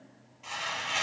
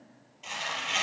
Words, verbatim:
(no speech)